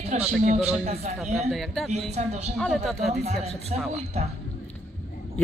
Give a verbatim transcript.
Nie ma takiego rolnictwa, prawda, jak dawniej, ale ta tradycja przetrwała.